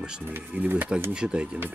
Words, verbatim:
Или вы так не считаете?